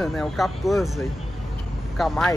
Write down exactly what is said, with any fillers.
né? O quatorze, Kamai.